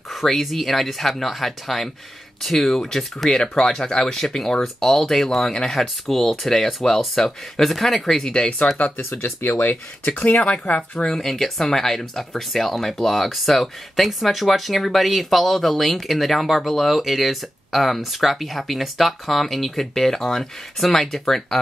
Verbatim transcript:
crazy, and I just have not had time to just create a project. I was shipping orders all day long, and I had school today as well, so it was a kind of crazy day, so I thought this would just be a way to clean out my craft room and get some of my items up for sale on my blog. So, thanks so much for watching, everybody. Follow the link in the down bar below. It is um, scrappy happiness dot com, and you could bid on some of my different um,